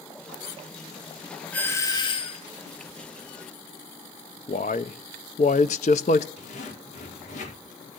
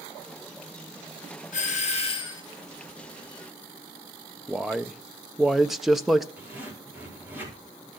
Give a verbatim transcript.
Why? Why, it's just like...